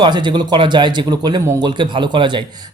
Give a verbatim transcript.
আছে যেগুলো করা যায়, যেগুলো করলে মঙ্গলকে ভালো করা যায়।